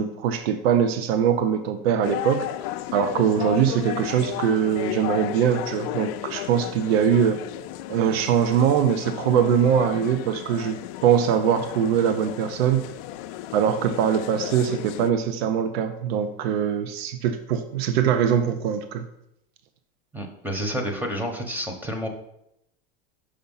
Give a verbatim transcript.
ne me projetais pas nécessairement comme étant père à l'époque, alors qu'aujourd'hui c'est quelque chose que j'aimerais bien. Tu vois. Donc je pense qu'il y a eu un changement, mais c'est probablement arrivé parce que je pense avoir trouvé la bonne personne, alors que par le passé c'était pas nécessairement le cas. Donc euh, c'est peut-être pour, c'est peut-être la raison pourquoi en tout cas. Mm. Mais c'est ça, des fois les gens en fait ils sont tellement